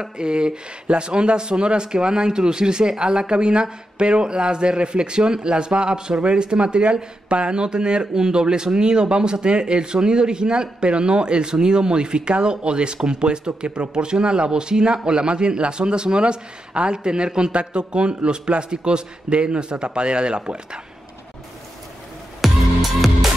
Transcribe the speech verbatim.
Eh, las ondas sonoras que van a introducirse a la cabina, pero las de reflexión las va a absorber este material para no tener un doble sonido. Vamos a tener el sonido original, pero no el sonido modificado o descompuesto que proporciona la bocina, o la más bien las ondas sonoras, al tener contacto con los plásticos de nuestra tapadera de la puerta.